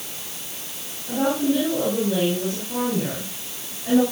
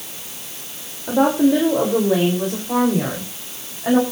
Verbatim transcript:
About the middle of the lane was a farmyard, and a